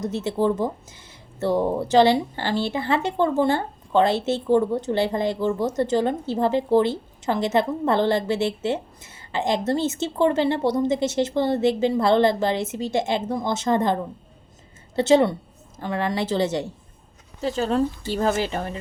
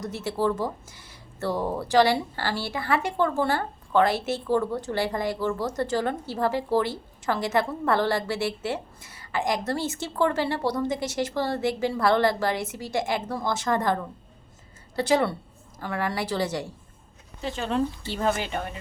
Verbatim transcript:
পদ্ধতিতে করব। তো চলেন, আমি এটা হাতে করব না, কড়াইতেই করব, চুলায় ফেলায় করব। তো চলুন কিভাবে করি, সঙ্গে থাকুন, ভালো লাগবে দেখতে। আর একদমই স্কিপ করবেন না, প্রথম থেকে শেষ পর্যন্ত দেখবেন, ভালো লাগবে। আর রেসিপিটা একদম অসাধারণ। তো চলুন আমরা রান্নায় চলে যাই। তো চলুন কিভাবে টমেটো